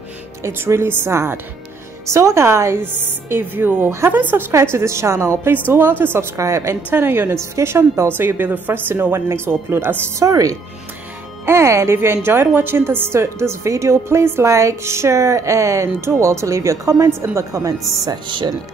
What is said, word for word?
It's really sad. So guys, if you haven't subscribed to this channel, please do well to subscribe and turn on your notification bell so you'll be the first to know when next we'll upload a story. And if you enjoyed watching this this video, please like, share, and do well to leave your comments in the comments section.